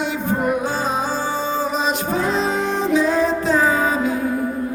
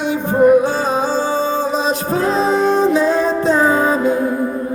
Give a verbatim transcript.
for love, as